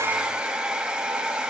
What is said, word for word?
(no speech)